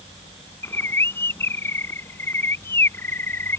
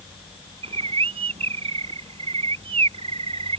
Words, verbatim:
(no speech)